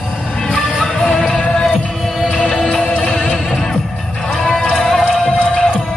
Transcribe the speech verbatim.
(no speech)